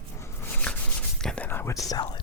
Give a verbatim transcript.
and then I would sell it.